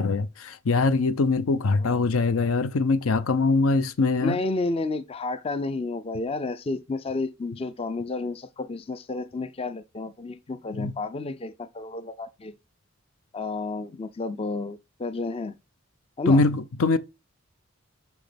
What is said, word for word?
यार ये तो मेरे को घाटा हो जाएगा यार, फिर मैं क्या कमाऊंगा इसमें यार। नहीं नहीं नहीं नहीं, घाटा नहीं होगा यार। ऐसे इतने सारे जो डोमिनोज और इन सब का बिजनेस करे, तुम्हें क्या लगता है? मतलब ये क्यों कर रहे हैं? पागल है क्या? इतना करोड़ों लगा के आ, मतलब अ, कर रहे हैं, है तो ना? मेरे को तो मेरे